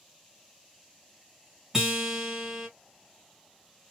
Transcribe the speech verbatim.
(no speech)